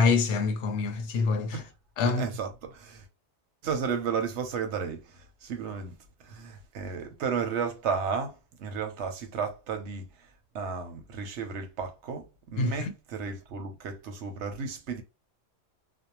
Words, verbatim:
Dai, sei amico mio, che ti devo dire? Ehm, Esatto. Questa sarebbe la risposta che darei, sicuramente. Eh, però in realtà, in realtà si tratta di ehm, ricevere il pacco, mhm. mettere il tuo lucchetto sopra, rispedire